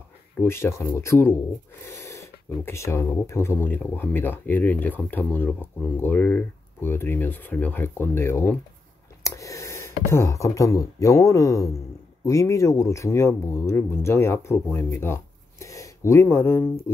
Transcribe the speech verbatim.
시작하는 거, 주로 이렇게 시작하는 거고 평서문이라고 합니다. 얘를 이제 감탄문으로 바꾸는 걸 보여드리면서 설명할 건데요. 자, 감탄문. 영어는 의미적으로 중요한 부분을 문장의 앞으로 보냅니다. 우리말은